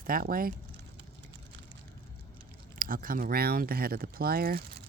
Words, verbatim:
that way. I'll come around the head of the plier